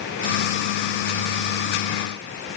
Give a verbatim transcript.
(no speech)